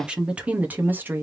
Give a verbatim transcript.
connection between the two mysteries.